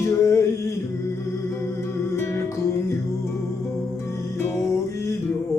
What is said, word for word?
죄인을 긍휼히 여기며